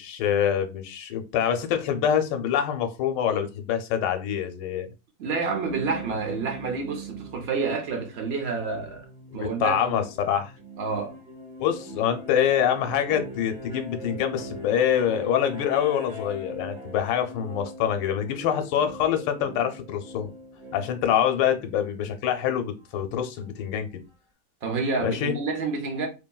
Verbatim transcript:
مش مش بتاع. بس انت بتحبها مثلا باللحمه المفرومه ولا بتحبها ساده عاديه زي لا يا عم، باللحمه. اللحمه دي بص بتدخل في اي اكله بتخليها مولعه. بتطعمها الصراحه؟ اه. بص، هو انت ايه اهم حاجه ت- تجيب بتنجان، بس يبقى ايه ولا كبير قوي ولا صغير، يعني تبقى حاجه في المسطره كده. ما تجيبش واحد صغير خالص فانت ما تعرفش ترصهم، عشان انت لو عاوز بقى تبقى بيبقى شكلها حلو بت- فبترص البتنجان كده. طب هي ماشي. بتنجان لازم بتنجان؟